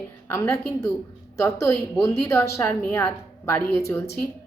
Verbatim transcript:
আমরা কিন্তু ততই বন্দিদশার মেয়াদ বাড়িয়ে চলছি।